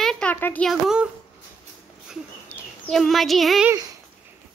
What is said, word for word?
Tata Tiago, ये अम्मा जी हैं।